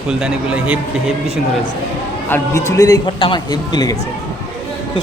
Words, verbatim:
ফুলদানিগুলো have heavy সুন্দর হয়েছে। আর বিচুলের এই ঘরটা আমার হেভি লেগেছে।